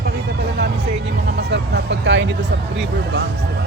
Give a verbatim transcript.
Pakita pala namin sa inyo mga masarap na pagkain dito sa Riverbanks, diba?